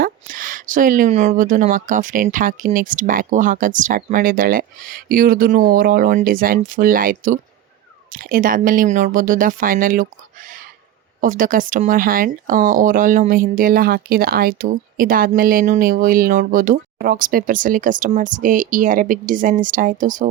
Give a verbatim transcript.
So ಇಲ್ಲಿ ನೀವು ನೋಡ್ಬೋದು ನಮ್ಮ ಅಕ್ಕ ಫ್ರಂಟ್ ಹಾಕಿ ನೆಕ್ಸ್ಟ್ ಬ್ಯಾಕು ಹಾಕೋದು ಸ್ಟಾರ್ಟ್ ಮಾಡಿದ್ದಾಳೆ. ಇವ್ರದ್ದು ಓವರ್ ಆಲ್ ಒಂದು ಡಿಸೈನ್ ಫುಲ್ ಆಯಿತು. ಇದಾದಮೇಲೆ ನೀವು ನೋಡ್ಬೋದು the final look of the customer hand. Over all ನಾವು ಮೆಹಂದಿ ಎಲ್ಲ ಹಾಕಿದ ಆಯಿತು. ಇದಾದಮೇಲೆ ನೀವು ಇಲ್ಲಿ ನೋಡ್ಬೋದು ರಾಕ್ಸ್ ಪೇಪರ್ಸಲ್ಲಿ ಕಸ್ಟಮರ್ಸ್ಗೆ ಈ ಅರೇಬಿಕ್ ಡಿಸೈನ್ ಇಷ್ಟ ಆಯಿತು. ಸೊ